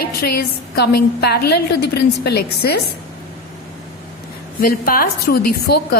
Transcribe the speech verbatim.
rays coming parallel to the principal axis will pass through the focus